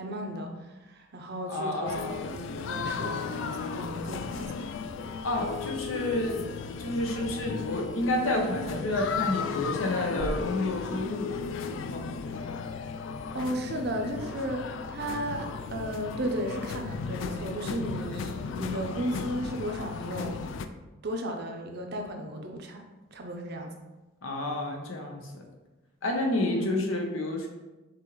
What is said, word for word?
慢的，然后去投降。哦，就是就是是不是我应该贷款还是要看你比如现在的工作收入？哦，是的，就是他呃，对对是看的，对，也就是你你的工资是多少，你有多少的一个贷款的额度差，差不多是这样子。啊，这样子。哎，那你就是比如